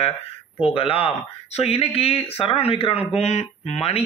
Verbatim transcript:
போகலாம். ஸோ இன்னைக்கு சரவணன் விக்ரமனுக்கும் மணி